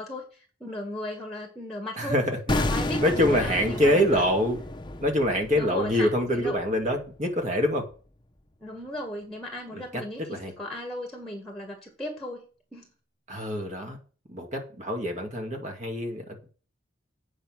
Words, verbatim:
Thôi, nửa người hoặc là nửa mặt thôi, chả có ai biết Nói cả, chung là hạn kiểu chế vậy. lộ nói chung là hạn chế Đúng lộ rồi, nhiều hạn thông chế tin của bạn lộ. lên đó nhất có thể, đúng hông? Đúng rồi, nếu mà ai muốn Ừm, gặp cách mình ấy rất thì là chỉ hay. có alo cho mình hoặc là gặp trực tiếp thôi. Ừ, đó, một cách bảo vệ bản thân rất là hay, ờ